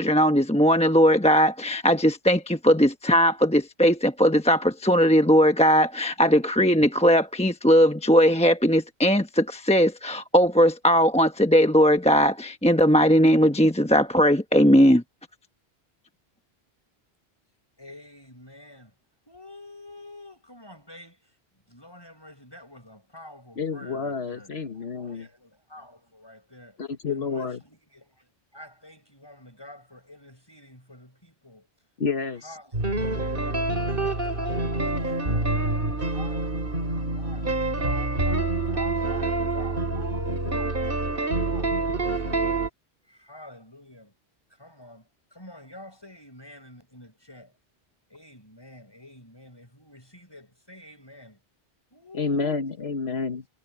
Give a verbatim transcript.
on this morning, Lord God. I just thank you for this time, for this space, and for this opportunity, Lord God. I decree and declare peace, love, joy, happiness, and success over us all on today, Lord God. In the mighty name of Jesus, I pray. Amen. Amen. Ooh, come on, babe. Lord have mercy. That was a powerful it prayer. It was. Right Amen. That was powerful right there. Thank you, Lord. I thank you, woman of God, for interceding for the people. Yes. Hallelujah. Come on. Come on. Y'all say amen in, in the chat. Amen. Amen. If you receive that, say amen. Ooh. Amen. Amen.